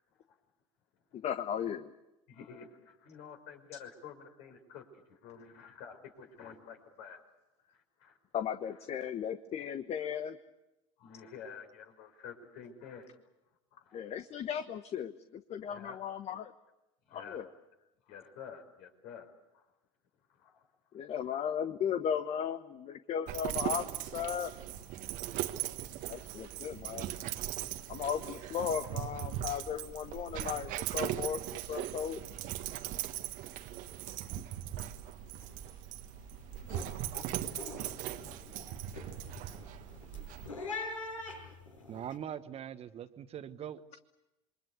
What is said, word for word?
Oh yeah. You know what I'm saying? We got an assortment of things to cook with. You feel me? You just gotta pick which one you like the best. Talking about that ten, that ten can. Yeah, yeah, them little serpentine cans. Yeah, they still got them shits. They still got them at Yeah, Walmart. Oh yeah. yeah. Yes, sir. Yes, sir. Yeah, man, that's good though, man. Been killing it on the opposite side. That's, that's it, man. I'm gonna open the floor up. Um, how's everyone doing tonight? What's up, Morris? What's up, Coach? Not much, man. Just listen to the goats.